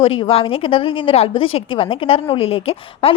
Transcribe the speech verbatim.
ഒരു യുവാവിനെ കിണറിൽ നിന്നൊരു അത്ഭുത ശക്തി വന്ന് കിണറിനുള്ളിലേക്ക് വലി